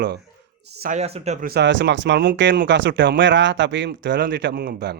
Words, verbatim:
Saya sudah berusaha semaksimal mungkin, muka sudah merah tapi dalam tidak mengembang.